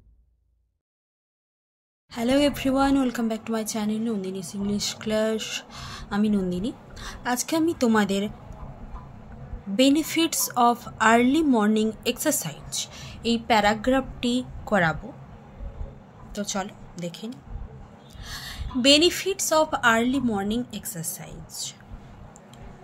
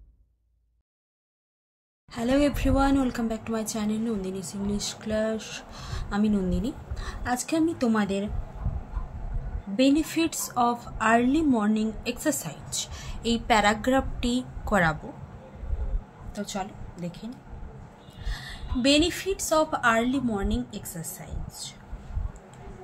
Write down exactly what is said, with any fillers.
Hello everyone, welcome back to my channel Nandini's English class. আমি নন্দিনী। আজকে আমি তোমাদের benefits of early morning exercise এই প্যারাগ্রাফটি করাবো। তো চলো দেখে নিই। Benefits of early morning exercise.